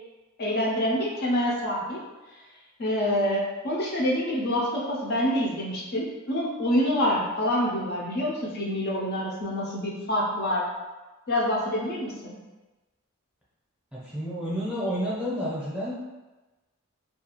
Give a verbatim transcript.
Eğlendiren bir temele sahip. Ee, onun dışında dediğim gibi The Last of Us'ı ben de izlemiştim. Bunun oyunu var falan diyorlar. Biliyor musun filmiyle oyunu arasında nasıl bir fark var? Biraz bahsedebilir misin? Ya filmin oyununu oynadım daha önceden.